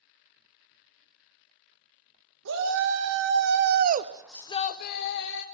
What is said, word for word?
Stop it!